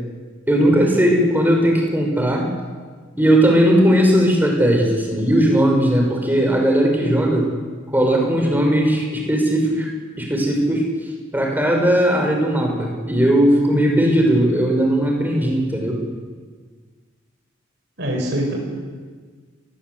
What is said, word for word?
Eu nunca sei quando eu tenho que comprar e eu também não conheço as estratégias, assim, e os nomes, né? Porque a galera que joga coloca uns nomes específicos, específicos para cada área do mapa. E eu fico meio perdido, eu ainda não aprendi, entendeu? É isso aí.